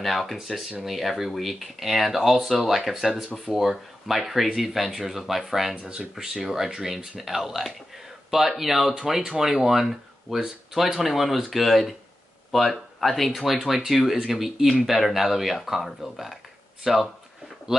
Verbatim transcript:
now consistently every week. And also, like I've said this before, my crazy adventures with my friends as we pursue our dreams in L A. But, you know, twenty twenty-one was, twenty twenty-one was good, but I think twenty twenty-two is going to be even better now that we have Connorville back. So,